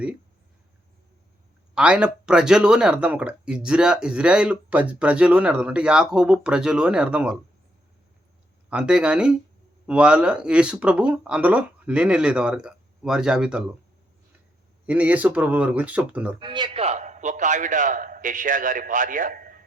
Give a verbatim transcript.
ఆయన ప్రజలు అని అర్థం. అక్కడ ఇజ్రా ఇజ్రాయిల్ ప్రజలు అని అర్థం, అంటే యాకోబు ప్రజలు అని అర్థం వాళ్ళు. అంతేగాని వాళ్ళ యేసు ప్రభు అందులో లేనే లేదు వారి వారి జాబితాల్లో. ఇన్ని యేసు ప్రభు వారి గురించి చెప్తున్నారు. ఒక ఆవిడ యెషయా గారి భార్య,